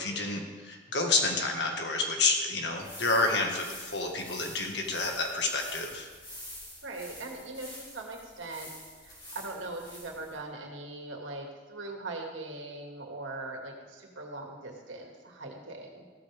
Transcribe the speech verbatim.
if you didn't go spend time outdoors, which, you know, there are a handful of people that do get to have that perspective. Right. And, you know, to some extent, I don't know if you've ever done any like through hiking or like super long distance hiking.